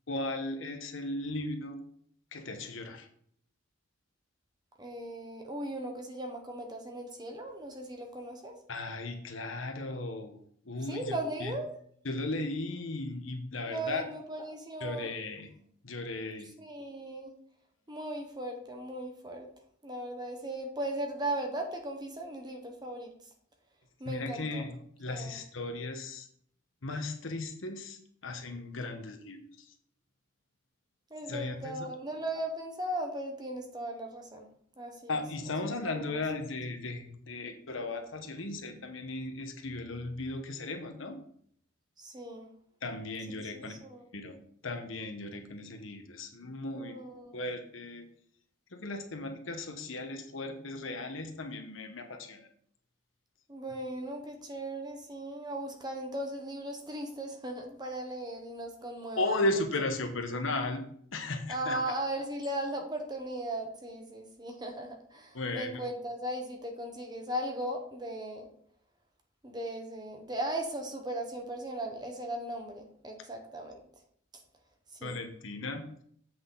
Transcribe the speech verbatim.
¿Cuál es el libro que te ha hecho llorar? Eh, uy, uno que se llama Cometas en el cielo, no sé si lo conoces. Ay, claro. Uy, ¿Sí? yo ¿Lo has leído? también. Yo lo leí y la Ay, verdad me pareció, lloré, lloré. sí, muy fuerte, muy fuerte. La verdad, ese puede ser, la verdad, te confieso, de mis libros favoritos. Me Mira encantó. que las No. historias más tristes hacen grandes libros. ¿Sí Es sabías eso? verdad, no lo había pensado, pero tienes toda la razón. Así Ah, y es, estamos hablando de, definitivamente. de, de, de Héctor Abad Faciolince, él también e- escribió El olvido que seremos, ¿no? Sí, También sí, lloré sí, con sí. ese libro, también lloré con ese libro, es muy Mm, fuerte. Creo que las temáticas sociales fuertes, reales, también me, me apasionan. bueno, qué chévere, sí. A buscar entonces libros tristes para leer y nos O conmuevan de mucho. superación personal. Ah, a ver si le das la oportunidad. Sí, sí, sí. Me Bueno, cuentas ahí si te consigues algo de, de ese. De, ah, eso, superación personal. Ese era el nombre, exactamente. Sí. Valentina.